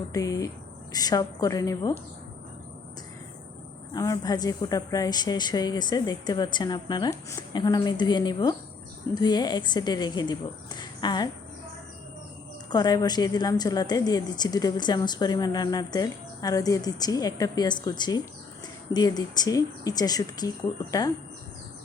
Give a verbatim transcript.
কুটি সব করে নেব। আমার ভাজি কুটা প্রায় শেষ হয়ে গেছে, দেখতে পাচ্ছেন আপনারা। এখন আমি ধুয়ে নিব, ধুয়ে এক সাইডে রেখে দিব। আর কড়াই বসিয়ে দিলাম চুলাতে, দিয়ে দিচ্ছি দু টেবিল চামচ পরিমাণ রান্নার তেল, আরও দিয়ে দিচ্ছি একটা পেঁয়াজ কুচি, দিয়ে দিচ্ছি ইচা শুটকি কুটা,